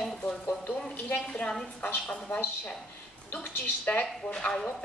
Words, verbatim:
բոյկոտում իրենք դրանից կաշկանդված չեն։ Դուք ճիշտ եք, որ այո,